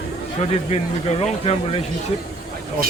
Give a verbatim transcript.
So there's been we've got a long-term relationship of